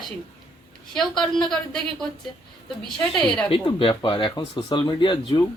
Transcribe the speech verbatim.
আসেনি, সেও কারুর না কারুর দেখে করছে। তো বিষয়টা এরকম, এই তো ব্যাপার। এখন সোশ্যাল মিডিয়ার যুগ,